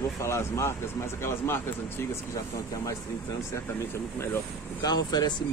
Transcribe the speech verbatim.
Vou falar as marcas, mas aquelas marcas antigas que já estão aqui há mais de trinta anos, certamente é muito melhor. O carro oferece